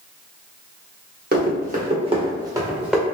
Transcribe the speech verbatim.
(no speech)